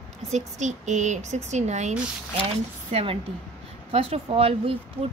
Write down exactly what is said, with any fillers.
sixty-eight, sixty-nine and seventy. First of all, we put